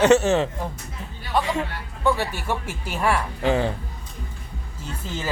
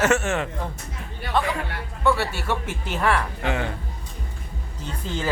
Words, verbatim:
เออเออปกติเขาปิดตีห้าเออตีสี่เลย